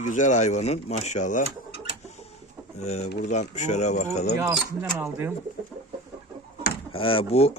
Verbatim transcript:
Güzel hayvanın maşallah. Ee, buradan şöyle bu, bakalım. Bu Yasin'den aldığım. He, bu